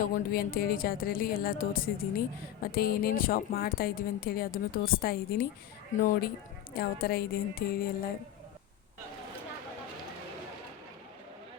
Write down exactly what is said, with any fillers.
ತೊಗೊಂಡ್ವಿ ಅಂತೇಳಿ ಜಾತ್ರೆಯಲ್ಲಿ ಎಲ್ಲ ತೋರಿಸಿದ್ದೀನಿ. ಮತ್ತು ಏನೇನು ಶಾಪ್ ಮಾಡ್ತಾಯಿದ್ದೀವಿ ಅಂಥೇಳಿ ಅದನ್ನು ತೋರಿಸ್ತಾ ಇದ್ದೀನಿ. ನೋಡಿ ಯಾವ ಥರ ಇದೆ ಅಂಥೇಳಿ ಎಲ್ಲ.